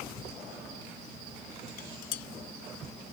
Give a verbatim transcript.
(no speech)